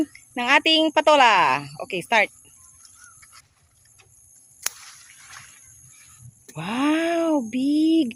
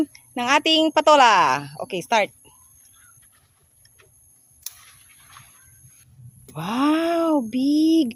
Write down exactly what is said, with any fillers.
ng ating patola. Okay, start. Wow, big.